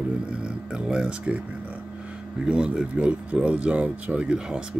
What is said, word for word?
in, in, in landscaping. Uh, if you go in, if you go for other jobs, try to get hospital.